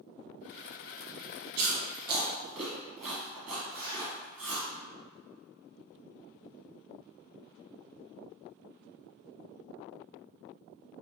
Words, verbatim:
(no speech)